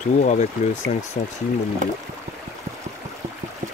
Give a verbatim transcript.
tour avec le cinq centimes au milieu.